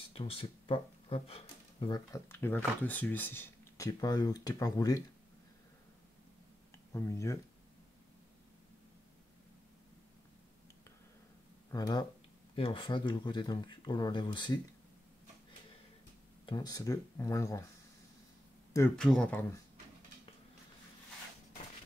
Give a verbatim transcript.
Donc c'est pas, hop, le vingt-quatre celui-ci, qui est pas, euh, qui est pas roulé au milieu. Voilà. Et enfin de l'autre côté, donc on l'enlève aussi. Donc c'est le moins grand, euh, le plus grand, pardon.